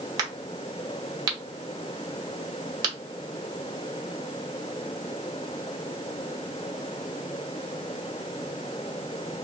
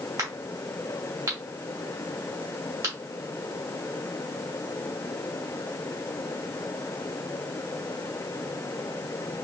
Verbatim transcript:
(no speech)